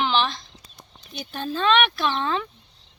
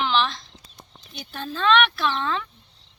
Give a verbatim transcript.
अम्मा इतना काम